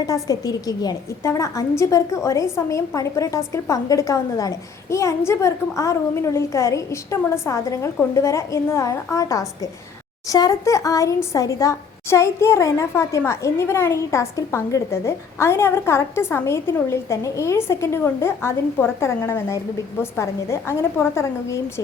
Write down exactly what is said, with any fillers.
Task എത്തിയിരിക്കുകയാണ്. ഇത്തവണ അഞ്ച് പേർക്ക് ഒരേ സമയം പണിപ്പുര ടാസ്കിൽ പങ്കെടുക്കാവുന്നതാണ്. ഈ അഞ്ച് പേർക്കും ആ റൂമിനുള്ളിൽ കയറി ഇഷ്ടമുള്ള സാധനങ്ങൾ കൊണ്ടുവരാം എന്നതാണ് ആ ടാസ്ക്. ശരത്ത്, ആര്യൻ, സരിത, ശൈത്യ, റെന, ഫാത്തിമ എന്നിവരാണ് ഈ ടാസ്കിൽ പങ്കെടുത്തത്. അങ്ങനെ അവർ കറക്റ്റ് സമയത്തിനുള്ളിൽ തന്നെ ഏഴ് സെക്കൻഡ് കൊണ്ട് അതിന് പുറത്തിറങ്ങണമെന്നായിരുന്നു ബിഗ് ബോസ് പറഞ്ഞത്. അങ്ങനെ പുറത്തിറങ്ങുകയും ചെയ്തു.